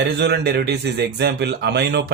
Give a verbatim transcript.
Pyrazolan derivatives is example amino